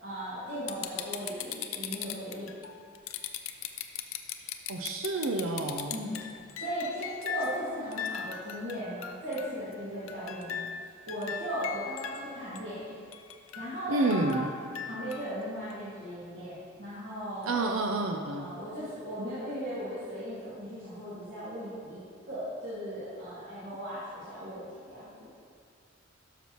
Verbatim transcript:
啊，电脑才会里面有回应。哦，是哦。嗯，所以经过这次很好的经验，这次的地位教育，我就我刚刚去看电影，然后呢，嗯、旁边就有另外一间直营店，然后，嗯嗯嗯，呃，我就是我没有预约，我就随意走进去，想说我只是要问你一个，就是呃 Apple Watch 的小问题这样子。